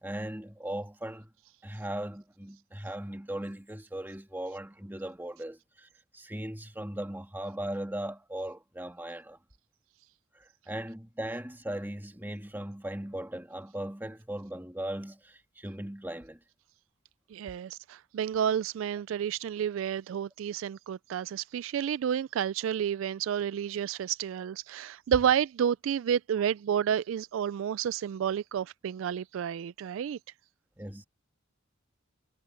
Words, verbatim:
and often have have mythological stories woven into the borders, scenes from the Mahabharata or Ramayana. And tanned saris made from fine cotton are perfect for Bengal's humid climate. Yes, Bengal's men traditionally wear dhotis and kurtas, especially during cultural events or religious festivals. The white dhoti with red border is almost a symbolic of Bengali pride, right? Yes.